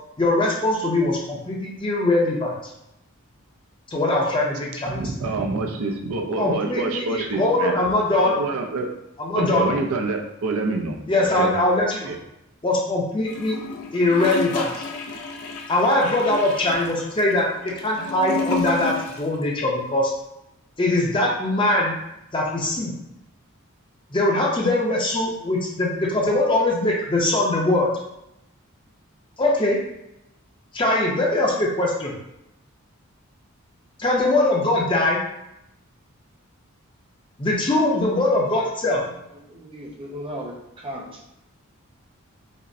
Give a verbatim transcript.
your response to me was completely irrelevant to what I was trying to say, Charlie. Oh, watch this. Oh, oh, watch, watch, watch this. Hold on, I'm not done. I'm not done. When you're done, let, oh, let me know. Yes, I'll, I'll let you know. Was completely irrelevant. And why I brought that up, Charlie, was to say that they can't hide under that whole nature, because it is that man that we see. They would have to then wrestle with the, because they won't always make the son the word. Okay, Charlie, let me ask you a question. Can the word of God die? The true, the word of God itself. No, it can't.